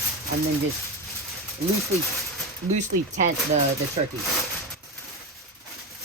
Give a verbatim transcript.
and then just loosely, loosely tent the, the turkey.